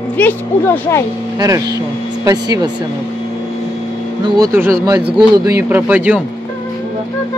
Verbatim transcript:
весь урожай. Хорошо. Спасибо, сынок. Ну вот уже, мать, с голоду не пропадем.